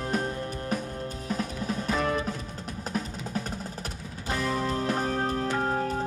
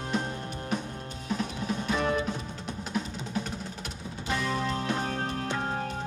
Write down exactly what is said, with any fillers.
(no speech)